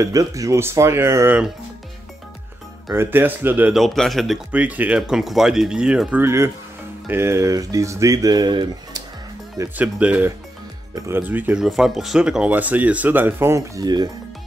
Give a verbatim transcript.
Vite, puis je vais aussi faire un, un test d'autres planches à découper qui iraient comme couvert d'évier un peu là. Euh, j'ai des idées de, de type de, de produits que je veux faire pour ça, fait qu'on va essayer ça dans le fond, puis euh,